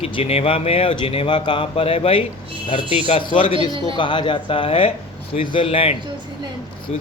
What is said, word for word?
Geneva में, और Geneva कहाँ पर है भाई? धरती का स्वर्ग जिसको कहा जाता है, स्विट्जरलैंड।